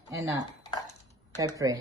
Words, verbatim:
and uh, pepper.